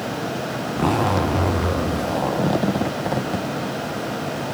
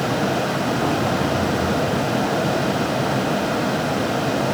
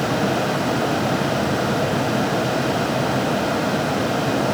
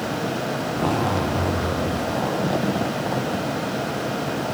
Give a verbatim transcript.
(no speech)